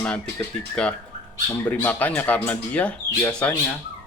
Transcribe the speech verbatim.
nanti ketika memberi makannya, karena dia biasanya